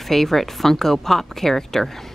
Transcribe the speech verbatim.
favorite Funko Pop character.